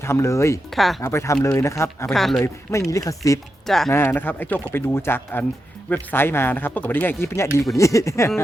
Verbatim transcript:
ทำเลยเอาไปทำเลยนะครับเอาไปทำเลยไม่มีลิขสิทธิ์นะครับไอ้โจ๊กก็ไปดูจากอันเว็บไซต์มานะครับปรากฏว่าได้อย่างอีกเป็นอย่างดีกว่านี้